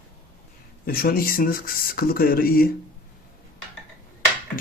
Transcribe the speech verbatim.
Ve şu an ikisinde sıkılık ayarı iyi.